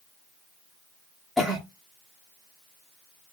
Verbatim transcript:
(no speech)